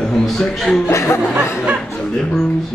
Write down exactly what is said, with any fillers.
homosexuals, like the liberals.